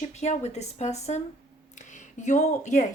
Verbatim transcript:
here with this person. You're, yeah,